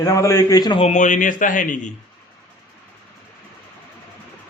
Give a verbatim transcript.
इसका मतलब equation homogeneous तो है नहीं की।